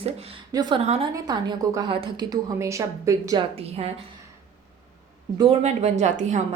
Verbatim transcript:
जो फरहाना ने तानिया को कहा था कि तू हमेशा बिक जाती है, डोरमेट बन जाती है अमन